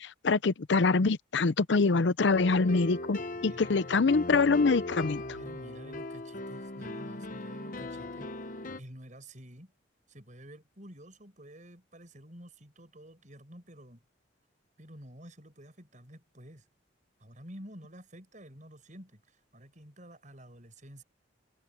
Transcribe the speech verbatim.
para que tú te alarmes tanto para llevarlo otra vez al médico y que le cambien otra vez los medicamentos. Él no era así. Se puede ver curioso, puede parecer un osito todo tierno, pero, pero no, eso le puede afectar después. Ahora mismo no le afecta, él no lo siente. Ahora que entra a la adolescencia.